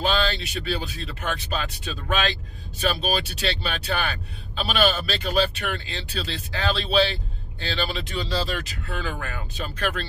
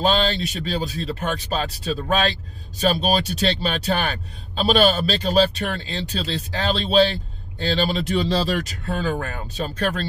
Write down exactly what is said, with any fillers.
line. You should be able to see the park spots to the right. So I'm going to take my time. I'm going to make a left turn into this alleyway, and I'm going to do another turnaround. So I'm covering